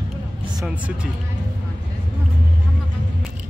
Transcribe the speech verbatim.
Sun City.